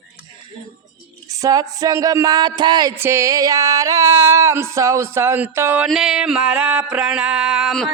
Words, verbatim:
સત્સંગમાં થાય છે આરામ, સૌ સંતોને મારા પ્રણામ।